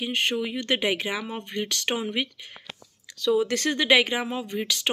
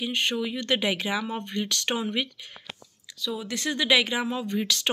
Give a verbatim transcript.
can show you the diagram of Wheatstone. Which so this is the diagram of Wheatstone.